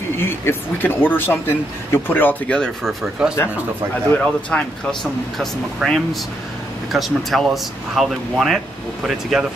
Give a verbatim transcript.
You, if we can order something, you'll put it all together for, for a customer Definitely. and stuff like I that. I do it all the time. Custom, customer crams. The customer tell us how they want it. We'll put it together